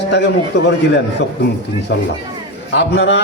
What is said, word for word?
তাকে মুক্ত করেছিলেন শক্তি মুক্তি ইনশাল্লাহ। আপনারা